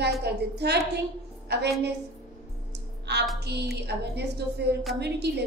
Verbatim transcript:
Try करते। Third thing, awareness. आपकी awareness तो फिर कम्युनिटी